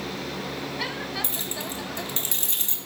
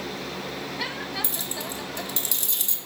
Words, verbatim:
(no speech)